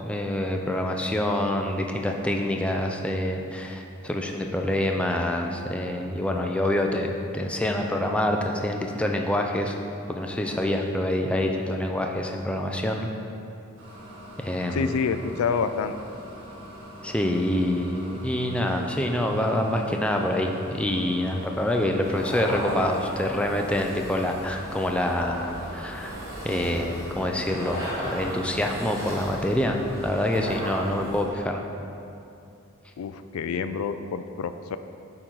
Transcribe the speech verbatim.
eh, programación, distintas técnicas, eh, solución de problemas, eh, y bueno, y obvio te, te enseñan a programar, te enseñan distintos lenguajes, porque no sé si sabías, pero hay, hay distintos lenguajes en programación. Eh, Sí, sí, he escuchado bastante. Sí, y, y nada, sí, no, va, va más que nada por ahí. Y nada, la verdad que los profesores recopados, te remeten tipo la, como la, eh, ¿cómo decirlo? Entusiasmo por la materia. La verdad que sí, no, no me puedo quejar. Uf, qué bien, bro, por tu profesor.